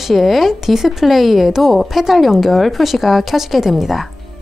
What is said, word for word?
시에 디스플레이에도 페달 연결 표시가 켜지게 됩니다.